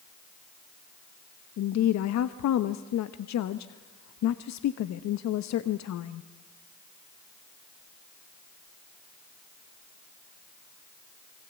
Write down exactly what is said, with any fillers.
Indeed, I have promised not to judge, not to speak of it until a certain time.